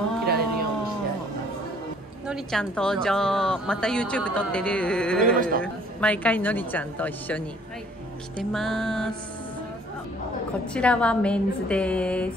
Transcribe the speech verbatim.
着られるようにしてあります。のりちゃん登場。また YouTube 撮ってる。毎回のりちゃんと一緒に来てます。こちらはメンズです。